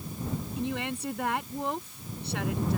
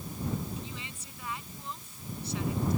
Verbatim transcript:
Can you answer that, Wolf? Shouted Duck.